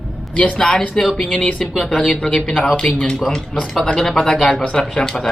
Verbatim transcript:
Yes, na honestly, opinionism ko na talaga yung talaga yung pinaka-opinion ko. Ang mas patagal na patagal, masarap siyang pasal.